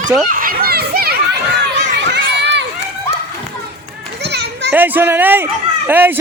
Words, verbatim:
এই শোনেন এই এই